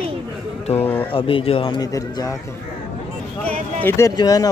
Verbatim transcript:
तो अभी जो हम इधर जाके इधर जो है ना